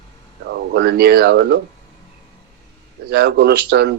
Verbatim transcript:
ওখানে নিয়ে যাওয়া হলো। যাই হোক, অনুষ্ঠান